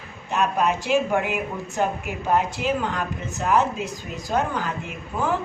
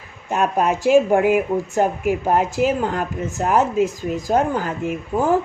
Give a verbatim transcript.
ता पाछे बड़े उत्सव के पाछे महाप्रसाद विश्वेश्वर महादेव को